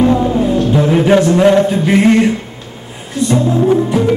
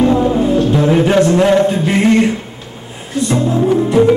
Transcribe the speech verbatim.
but it doesn't have to be, 'cause I wanna be